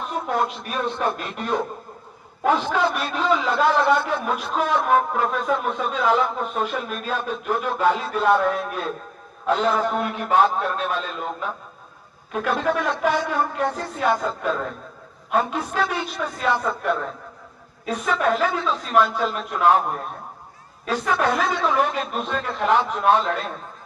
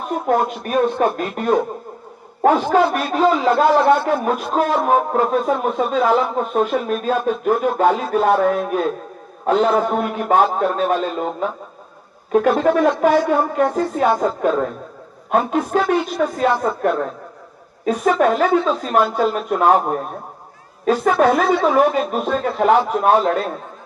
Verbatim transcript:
आपको पहुंच दिया उसका वीडियो, उसका वीडियो लगा लगा के मुझको और प्रोफेसर मुसव्विर आलम को सोशल मीडिया पे जो जो गाली दिला रहेंगे अल्लाह रसूल की बात करने वाले लोग ना, कि कभी कभी लगता है कि हम कैसे सियासत कर रहे हैं, हम किसके बीच में सियासत कर रहे हैं। इससे पहले भी तो सीमांचल में चुनाव हुए हैं, इससे पहले भी तो लोग एक दूसरे के खिलाफ चुनाव लड़े हैं।